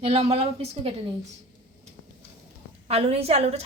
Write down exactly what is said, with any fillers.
লম্বা লম্বা পিস করে কেটে নিয়েছি। আলু নিয়েছি, আলুটা